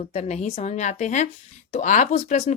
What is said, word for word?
उत्तर नहीं समझ में आते हैं तो आप उस प्रश्न